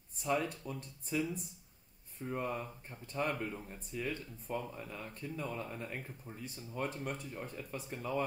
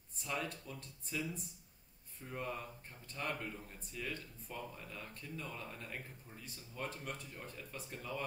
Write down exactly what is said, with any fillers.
Zeit und Zins für Kapitalbildung erzählt in Form einer Kinder- oder einer Enkelpolice. Und heute möchte ich euch etwas genauer